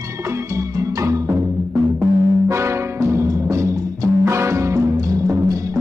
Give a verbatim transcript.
(no speech)